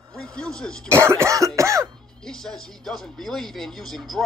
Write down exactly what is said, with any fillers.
refuses to vaccinate. He says he doesn't believe in using drugs.